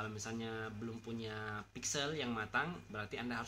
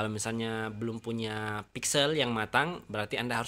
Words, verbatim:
Kalau misalnya belum punya pixel yang matang, berarti Anda harus